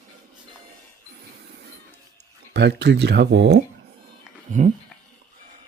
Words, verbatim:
발길질하고 응?